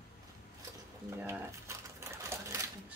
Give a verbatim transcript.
We got a couple other things